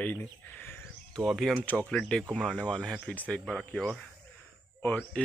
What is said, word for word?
ही नहीं। तो अभी हम चॉकलेट डे को मनाने वाले हैं फिर से एक बार की और और